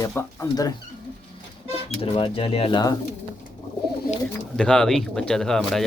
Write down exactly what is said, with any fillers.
ਆਪਾਂ ਅੰਦਰ ਦਰਵਾਜ਼ਾ ਲਿਆ ਲਾ ਦਿਖਾ ਵੀ ਬੱਚਾ ਦਿਖਾ ਮੜਾ